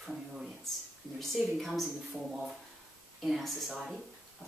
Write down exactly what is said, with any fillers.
from your audience. And the receiving comes in the form of, in our society, of